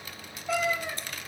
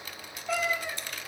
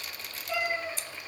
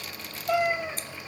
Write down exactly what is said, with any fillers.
(no speech)